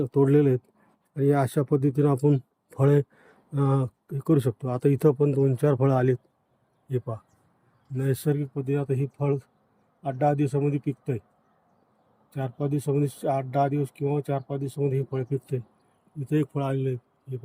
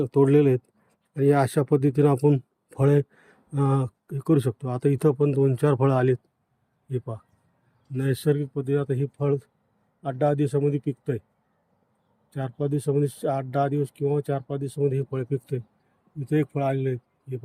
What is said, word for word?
तोडलेले आहेत आणि अशा पद्धतीनं आपण फळे हे करू शकतो. आता इथं पण दोन चार फळं आलेत. हे पहा, नैसर्गिक पद्धती. आता ही फळ आठ दहा दिवसामध्ये पिकतं आहे. चार पाच दिवसामध्ये आठ दहा दिवस किंवा चार पाच दिवसामध्ये हे फळ पिकतं आहे. इथं एक फळ आलेलं आहे.